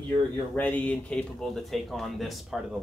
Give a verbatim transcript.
you're, you're ready and capable to take on this part of the